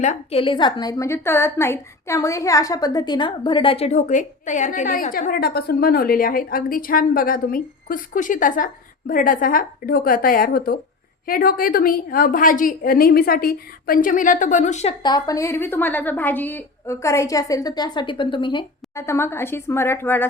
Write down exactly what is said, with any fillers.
केले जात नाहीत, म्हणजे तळत नाहीत, त्यामुळे हे अशा पद्धतीनं भरडाचे ढोकळे तयार केले डाळीच्या भरडापासून बनवलेले आहेत। अगदी छान बघा तुम्ही खुसखुशीत असा भरडाचा हा ढोकळा तयार होतो। हे ढोकळे तुम्ही भाजी नेहमीसाठी पंचमीला तर बनवूच शकता, पण एरवी तुम्हाला जर भाजी करायची असेल तर त्यासाठी पण तुम्ही हे। आता मग अशीच मराठवाडा